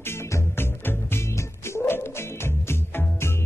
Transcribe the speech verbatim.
(no speech)